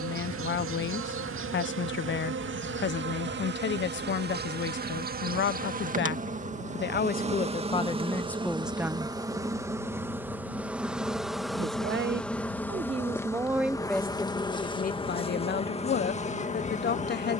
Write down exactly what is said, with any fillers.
Man at Wild Ways? Asked Mister Bear, presently, when Teddy had swarmed up his waistcoat and Rob up his back, for they always flew at their father the minute school was done. This way, and he was more impressed than he was admit by the amount of work that the doctor had